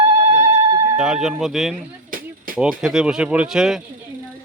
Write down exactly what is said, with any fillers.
তার জন্মদিন ও খেতে বসে পড়েছে।